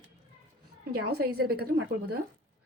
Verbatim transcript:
ಯಾವ ಸೈಜಲ್ಲಿ ಬೇಕಾದರೂ ಮಾಡ್ಕೊಳ್ಬೋದು.